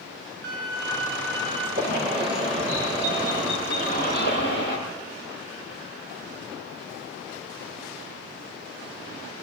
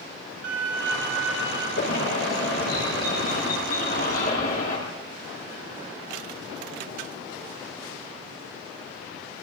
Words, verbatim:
(no speech)